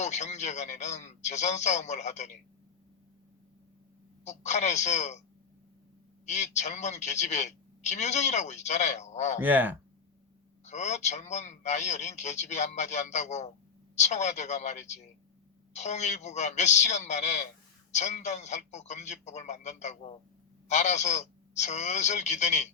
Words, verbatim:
형제간에는 재산 싸움을 하더니 북한에서 이 젊은 계집애 김여정이라고 있잖아요. 예. 그 젊은 나이 어린 계집애 한마디 한다고 청와대가 말이지 통일부가 몇 시간 만에 전단살포 금지법을 만든다고 알아서 슬슬 기더니